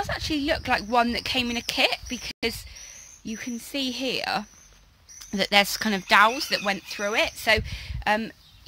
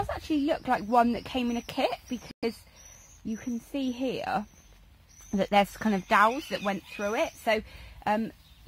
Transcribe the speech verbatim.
does actually look like one that came in a kit, because you can see here that there's kind of dowels that went through it. So um,